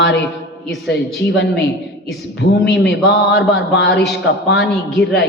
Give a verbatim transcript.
हमारे इस जीवन में, इस भूमि में बार बार बारिश का पानी गिर रहा है।